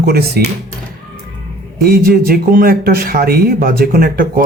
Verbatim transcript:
করেছি এই যে যে কোনো একটা শাড়ি বা যে কোনো একটা